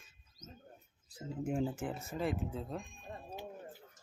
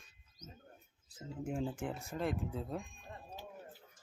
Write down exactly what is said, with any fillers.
देवना तेल चढ़ाई दीजिएगा।